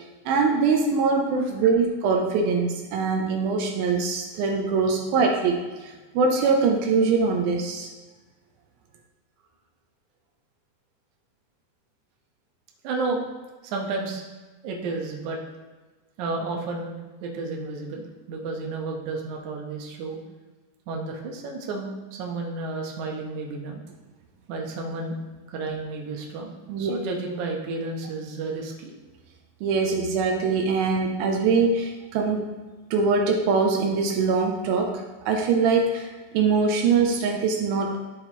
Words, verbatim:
And these small proofs build confidence and emotional strength grows quietly. What's your conclusion on this? I know sometimes it is, but uh, often it is invisible because inner work does not always show on the face, and some someone uh, smiling may be numb, while someone crying may be strong. So Yeah. judging by appearance is uh, risky. Yes, exactly. And as we come towards a pause in this long talk, I feel like emotional strength is not